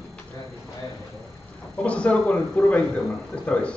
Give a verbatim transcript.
Vamos a hacerlo con el puro veinte, hermano, esta vez.